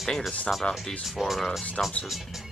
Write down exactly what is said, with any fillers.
They need to stomp out these four uh, stumps.